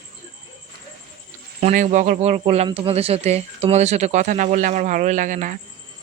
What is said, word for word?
অনেক বকর বকর করলাম তোমাদের সাথে তোমাদের সাথে কথা না বললে আমার ভালোই লাগে না।